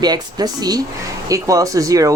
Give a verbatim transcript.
X plus C equals to zero.